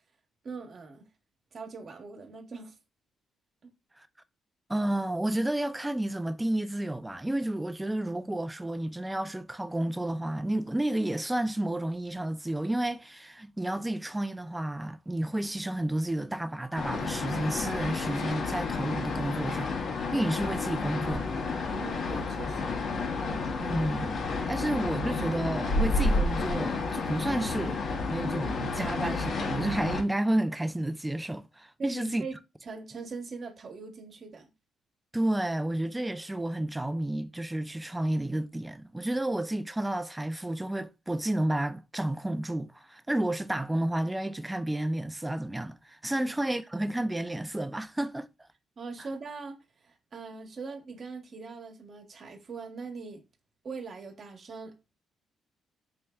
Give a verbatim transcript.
那嗯，朝九晚五的那种。嗯，我觉得要看你怎么定义自由吧，因为就是我觉得，如果说你真的要是靠工作的话，那那个也算是某种意义上的自由，因为你要自己创业的话，你会牺牲很多自己的大把大把的时间、私人时间在投入的工作上，因为你是为自己工作嘛。对，确实。嗯，但是我就觉得为自己工作就不算是那种加班什么的，我就还应该会很开心的接受，那是自己。可以全全身心的投入进去的。对，我觉得这也是我很着迷，就是去创业的一个点。我觉得我自己创造的财富，就会我自己能把它掌控住。那如果是打工的话，就要一直看别人脸色啊，怎么样的？虽然创业可能会看别人脸色吧。哦，说到，呃，说到你刚刚提到的什么财富啊，那你未来有打算